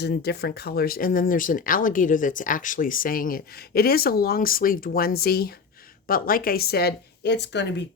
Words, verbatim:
in different colors. And then there's an alligator that's actually saying it. It is a long-sleeved onesie, but like I said, it's going to be